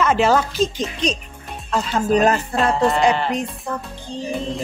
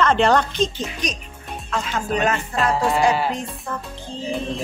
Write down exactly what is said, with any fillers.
adalah Kiki. Ki. Alhamdulillah seratus episode Ki.